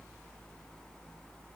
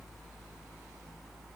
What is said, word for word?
(no speech)